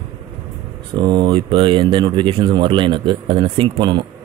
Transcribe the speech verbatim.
So இப்போ எந்த நோட்டிஃபிகேஷன்ஸும் வரல எனக்கு, அதை நான் சிங்க் பண்ணணும்.